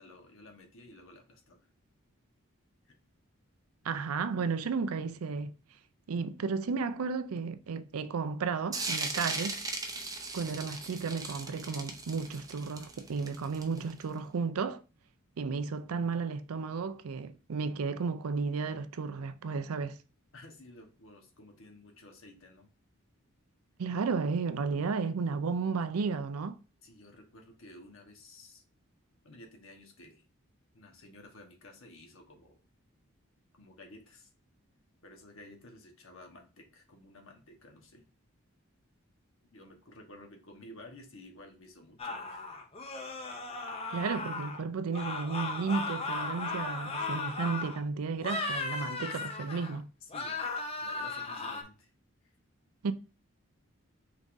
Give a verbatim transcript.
Luego yo la metía y luego la aplastaba. Ajá, bueno, yo nunca hice, y, pero sí me acuerdo que he, he comprado en la calle, cuando era más chica me compré como muchos churros ju- y me comí muchos churros juntos y me hizo tan mal al estómago que me quedé como con idea de los churros después de esa vez. Así, lo- pues, como tienen mucho aceite, ¿no? Claro, eh, en realidad es una bomba al hígado, ¿no? Sí, yo recuerdo que una vez, bueno, ya tenía años que una señora fue a mi casa y hizo como, como galletas, pero esas galletas les echaba manteca, como una manteca, no sé. Yo me recuerdo que comí varias y igual me hizo mucho daño. Claro, porque el cuerpo tiene como un límite de tolerancia a semejante cantidad de grasa y la manteca pasa lo mismo. Sí, la, la grasa principalmente.